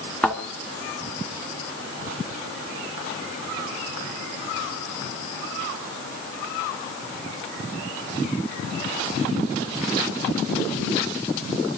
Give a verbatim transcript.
(no speech)